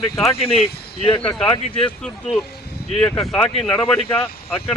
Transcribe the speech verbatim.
కాకిని ఈ యొక్క కాకి చేస్తుంటూ ఈ యొక్క కాకి నడవడిక అక్కడ